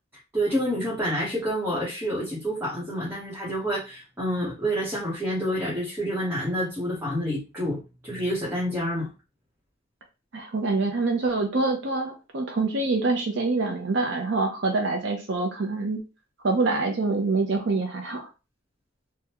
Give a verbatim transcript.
对，这个女生本来是跟我室友一起租房子嘛，但是她就会，嗯，为了相处时间多一点儿，就去这个男的租的房子里住，就是一个小单间儿嘛。哎，我感觉他们就多多多同居一段时间，一两年吧，然后合得来再说，可能合不来就没结婚也还好。